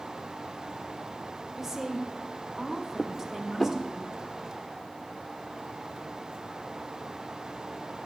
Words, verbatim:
You see, all thought they must have